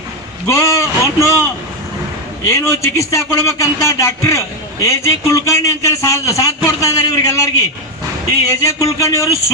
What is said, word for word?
ಗೋ ಅವನು ಏನು ಚಿಕಿತ್ಸೆ ಕೊಡ್ಬೇಕಂತ ಡಾಕ್ಟರ್ ಎ ಜೆ ಕುಲಕರ್ಣಿ ಅಂತೇಳಿ ಸಾಥ್ ಕೊಡ್ತಾ ಇದ್ದಾರೆ ಇವ್ರಿಗೆಲ್ಲರಿಗೆ. ಈ ಎ ಜೆ ಕುಲಕರ್ಣಿ ಅವರು